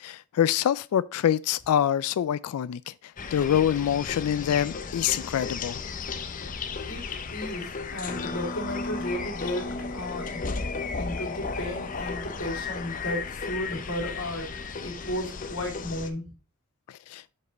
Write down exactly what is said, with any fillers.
Her self portraits are so iconic. The raw emotion in them is incredible. It is, and the documentary really delved uh, into the pain and the passion that fueled her art. It was quite moving.